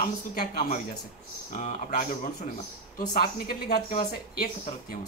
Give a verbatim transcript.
આ વસ્તુ ક્યાં કામ આવી જશે આપણે આગળ ભણશું ને એમાં। તો સાત ની કેટલી ઘાત કહેવાશે? એક તૃતીયાંશ।